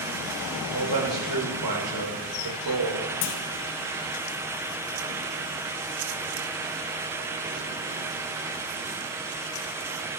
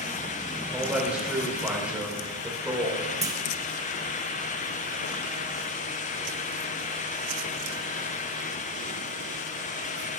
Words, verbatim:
All that is true, my children, the goal.